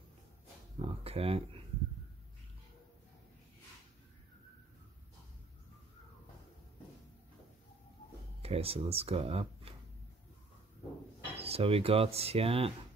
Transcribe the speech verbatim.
Okay. Okay, so let's go up. So we got here